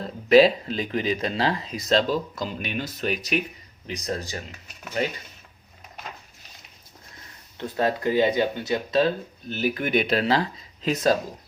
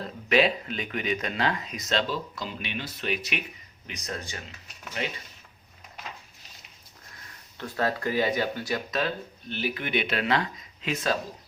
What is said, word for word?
બે લિક્વિડેટરના હિસાબો કંપનીનું સ્વૈચ્છિક વિસર્જન. રાઈટ, તો સ્ટાર્ટ કરીએ આજે આપણું ચેપ્ટર લિક્વિડેટરના હિસાબો.